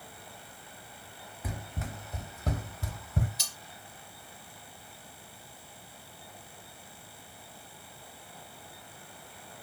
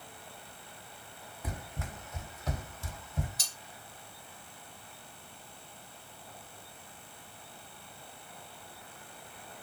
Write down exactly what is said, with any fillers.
(no speech)